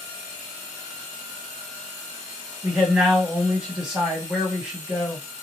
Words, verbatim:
We have now only to decide where we should go